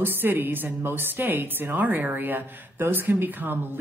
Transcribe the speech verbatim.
Most cities and most states in our area, those can become